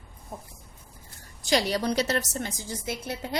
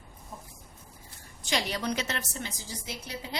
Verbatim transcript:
चलिए अब उनके तरफ से मैसेजेस देख लेते हैं।